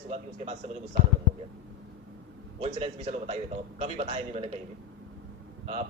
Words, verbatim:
हुआ कि उसके बाद से मुझे गुस्सा आना बंद हो गया। वो इंसिडेंस भी चलो बता ही देता हूँ, कभी बताया नहीं मैंने कहीं भी।